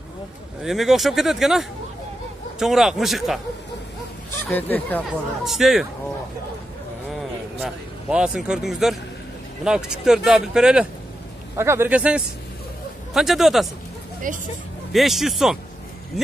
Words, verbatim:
Emege okşop ketedi eкен, ha? Çoğurak mışıkka. Tişteydi ehtiyap olur. Tişteyi? Nah, bağasını gördüңүздөр. Buna küçüktörді daha bilip bereli. Aka, bergeseniz. Kança da otasın? beş yüz. beş yüz som.